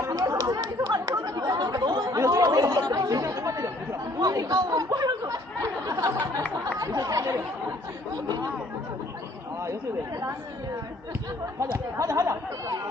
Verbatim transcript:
아, 여섯 개. 하자, 하자, 하자.